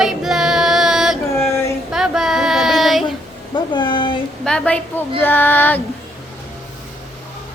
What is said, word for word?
Bye vlog. Bye bye. Bye bye. Bye bye po vlog.